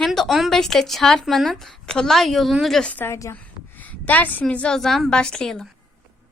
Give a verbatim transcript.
hem de on beş ile çarpmanın kolay yolunu göstereceğim. Dersimize o zaman başlayalım.